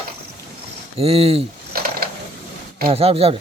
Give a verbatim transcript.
ஏய் ஆ சாப்பிடு சாப்பிடு